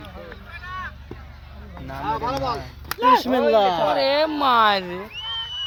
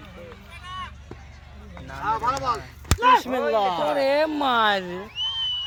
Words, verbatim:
বিসমিল্লাহ। ওরে মার